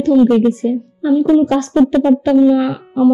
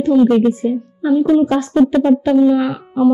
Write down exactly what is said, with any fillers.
থমকে গেছে। আমি কোনো কাজ করতে পারতাম না। আমার